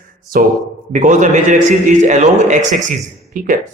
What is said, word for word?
So because the major axis is along x axis, ठीक है.